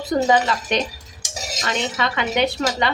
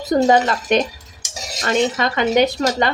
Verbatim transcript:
सुंदर लागते आणि हा खानदेशमधला